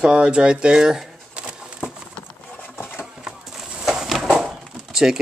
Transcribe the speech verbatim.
cards right there.